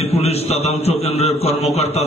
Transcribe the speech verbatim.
police তদন্ত কেন্দ্রের কর্মকর্তা